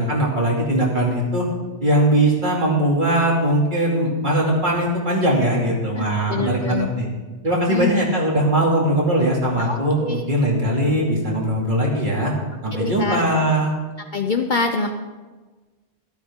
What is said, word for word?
Kan apalagi tindakan itu yang bisa membuat mungkin masa depan itu panjang ya gitu. Nah, Wah, bener menarik banget. banget nih. Terima kasih banyak ya Kak, udah mau ngobrol-ngobrol ya sama aku. Oke. Mungkin lain kali bisa ngobrol-ngobrol lagi ya. Oke Sampai deh, Kak. jumpa. Sampai jumpa, terima